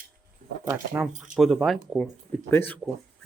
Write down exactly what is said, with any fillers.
Так, нам вподобайку, підписку.